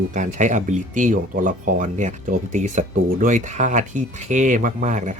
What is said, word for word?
การใช้ ability ของตัวละครเนี่ยโจมตีศัตรูด้วยท่าที่เท่มากๆนะครับ